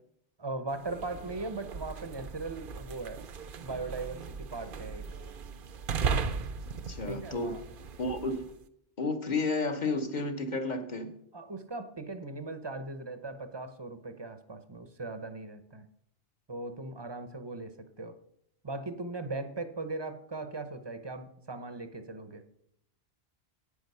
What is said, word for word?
Water park नहीं है but वहाँ पे नेचुरल वो है, बायोडाइवर्सिटी पार्क है। अच्छा, तो वो वो फ्री है या फिर उसके भी टिकट लगते हैं? उसका टिकट मिनिमल चार्जेस रहता है पचास सौ रुपये के आसपास में, उससे ज़्यादा नहीं रहता है, तो तुम आराम से वो ले सकते हो। बाकी तुमने बैकपैक वगैरह का क्या सोचा है, क्या सामान लेके चलोगे?